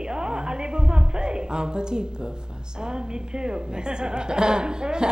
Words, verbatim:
Ja, allez, bon vampire. Ah, un petit peu, fast. Ah, me too.